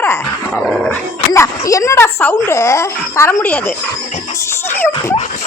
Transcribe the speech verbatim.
இல்லை என்னடா சவுண்டு தர முடியாது.